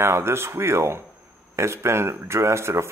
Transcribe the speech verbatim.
Now this wheel, it's been dressed at a